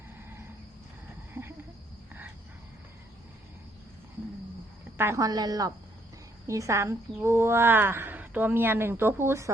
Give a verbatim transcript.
สไตล์ฮอลแลนด์หลอบมีสามตัวตัวเมียหนึ่งตัวผู้ส